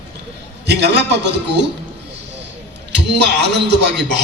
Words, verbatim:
ಹಿಂಗಲ್ಲಪ್ಪ ಬದುಕು. ತುಂಬಾ ಆನಂದವಾಗಿ